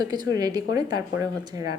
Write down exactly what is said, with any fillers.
তো কিছু রেডি করে তারপরে হচ্ছে রান্না